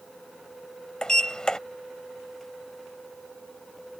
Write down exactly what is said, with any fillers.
(no speech)